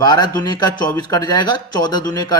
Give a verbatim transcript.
बारह दूने का चौबीस कट जाएगा, चौदह दूने का